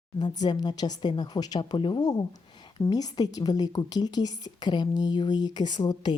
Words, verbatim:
Надземна частина хвоща польового містить велику кількість кремнієвої кислоти.